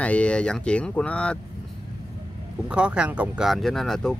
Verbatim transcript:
này vận chuyển của nó cũng khó khăn cồng kềnh, cho nên là tôi